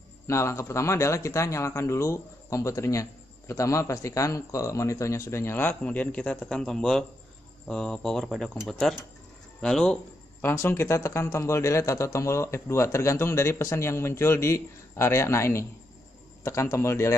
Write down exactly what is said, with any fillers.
Nah, langkah pertama adalah kita nyalakan dulu komputernya. Pertama, pastikan monitornya sudah nyala, kemudian kita tekan tombol uh, power pada komputer. Lalu langsung kita tekan tombol delete atau tombol F dua, tergantung dari pesan yang muncul di area. Nah, ini tekan tombol delete.